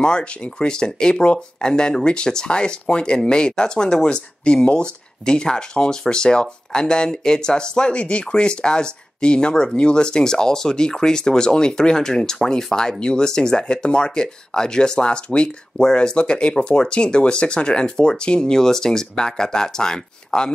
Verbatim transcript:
March, increased in April, and then reached its highest point in May. That's when there was the most detached homes for sale. And then it's uh, slightly decreased as the number of new listings also decreased. There was only three hundred twenty-five new listings that hit the market uh, just last week, whereas look at April fourteenth, there was six hundred fourteen new listings back at that time. Um,